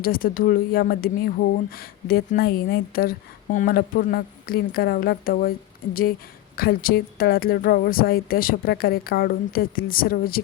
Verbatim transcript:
जास्त धूळ यामध्ये मी होऊन देत नाही, नाहीतर मग मला पूर्ण क्लीन करावं लागतं व जे खालचे तळातले ड्रॉवर्स आहेत ते अशा प्रकारे काढून त्यातील सर्व जी